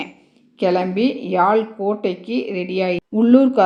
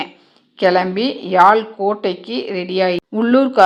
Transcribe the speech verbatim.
கிளம்பி யாழ் கோட்டைக்கு ரெடியாகி உள்ளூர்